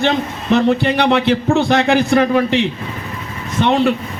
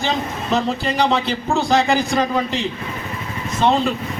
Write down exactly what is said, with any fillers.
మరి ముఖ్యంగా మాకు ఎప్పుడు సహకరిస్తున్నటువంటి సౌండ్